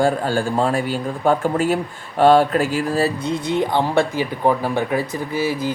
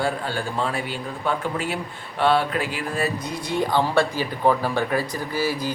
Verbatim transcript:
அல்லது மாணவிங்கிறது பார்க்க முடியும். கிடைக்கிது ஜிஜி ஐம்பத்தி எட்டு கோட் நம்பர் கிடைச்சிருக்கு. ஜி